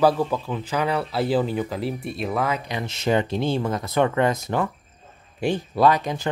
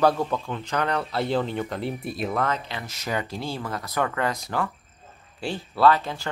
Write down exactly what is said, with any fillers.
Bago pa kong channel, ayaw ninyo kalimti i-like and share kini mga ka-sortress, no? Okay, like and share